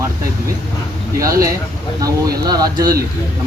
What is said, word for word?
ಮಾಡ್ತಾ ಇದ್ವಿ. ಈಗಾಗಲೇ ನಾವು ಎಲ್ಲ ರಾಜ್ಯದಲ್ಲಿ